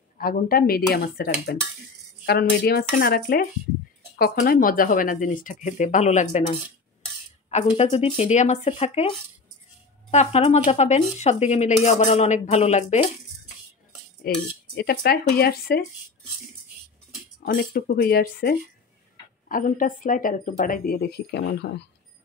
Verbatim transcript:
আগুনটা মিডিয়াম আঁচে রাখবেন, কারণ মিডিয়াম আঁচে না রাখলে কখনোই মজা হবে না, জিনিসটা খেতে ভালো লাগবে না। আগুনটা যদি মিডিয়াম আঁচে থাকে তা আপনারা মজা পাবেন, সব দিকে মিলাইয়া ওভারঅল অনেক ভালো লাগবে। এই এটা প্রায় হয়ে আসছে, অনেকটুকু হয়ে আসছে। আগুনটা স্লাইড আর একটু বাড়াই দিয়ে দেখি কেমন হয়।